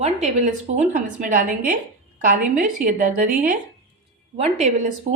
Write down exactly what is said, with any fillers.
One table spoon हम इसमें डालेंगे काली मिर्च, ये दरदरी है। One table spoon